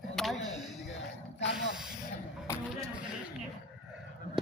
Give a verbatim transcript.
চার বল